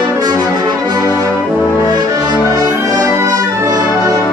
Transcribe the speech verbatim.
(no speech)